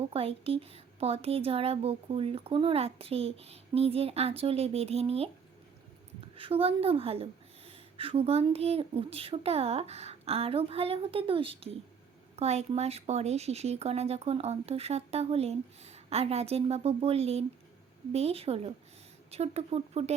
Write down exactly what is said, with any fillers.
কয়েকটি পথে ঝরা বকুল কোনো রাত্রে নিজের আঁচলে বেঁধে নিয়ে। সুগন্ধ ভালো, সুগন্ধের উৎসটা আরও ভালো হতে দোষ কি? কয়েক মাস পরে শিশিরকণা যখন অন্তঃসত্ত্বা হলেন আর রাজেনবাবু বললেন, বেশ হলো, ছোট্ট ফুটফুটে